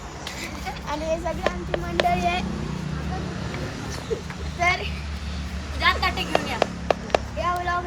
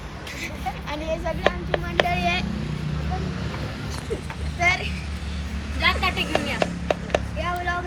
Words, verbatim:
आणि हे सगळी आमची मंडळी आहे. तर जास्त ताटे घेऊन या. या व्लॉग